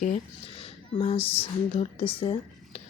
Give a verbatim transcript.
আজকে মাছ ধরতেছে।